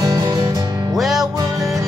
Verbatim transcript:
Where will it